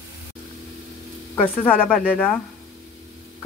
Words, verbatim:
कसं झाला भरलेला